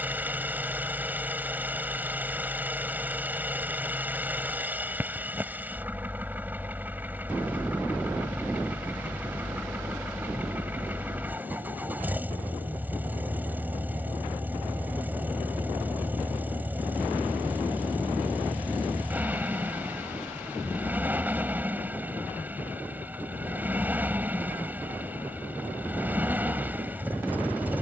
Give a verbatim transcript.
(no speech)